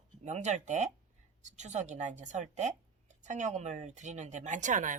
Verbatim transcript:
명절 때, 추석이나 이제 설 때 상여금을 드리는데 많지 않아요.